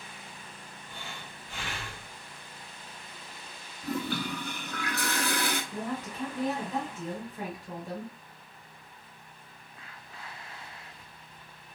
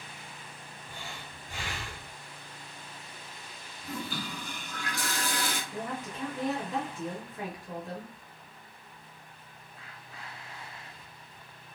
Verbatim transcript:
You'll have to count me out of that deal, Frank told them.